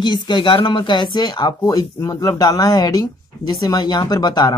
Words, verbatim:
इसका ग्यारह नंबर का ऐसे आपको मतलब डालना है हेडिंग, जैसे मैं यहाँ पर बता रहा हूँ।